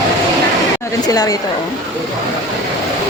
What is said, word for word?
Natin sila rito, oh.